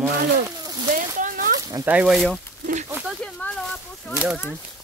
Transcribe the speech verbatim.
Malo. Dentro, ¿no? Anta ahí voy yo. Entonces es malo, va, porque... Mira, sí.